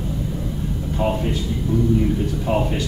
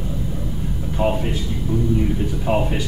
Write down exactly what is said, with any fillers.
a tall fish, you boom, if it's a tall fish,